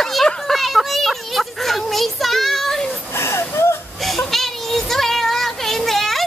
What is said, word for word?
You used to sing me songs. And he used to wear a little green band.